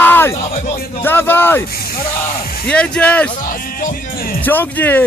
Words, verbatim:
Dawaj! Dawaj! Jedziesz! Ciągniesz!